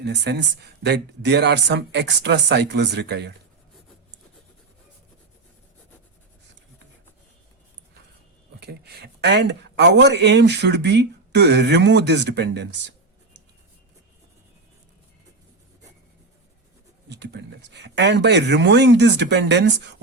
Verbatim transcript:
in a sense that there are some extra cycles required. Okay, and our aim should be to remove this dependence. Dependence. And by removing this dependence,